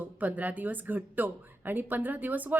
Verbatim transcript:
पंधरा दिवस घटतो आणि पंधरा दिवस